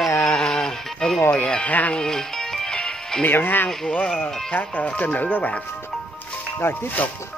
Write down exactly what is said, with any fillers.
À, ở ngồi hang, miệng hang của thác Kênh Nữ các bạn. Rồi tiếp tục.